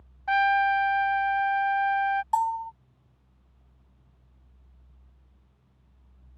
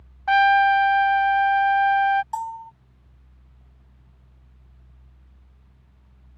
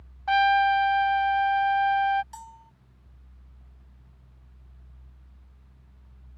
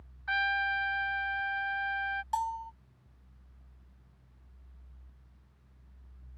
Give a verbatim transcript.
(no speech)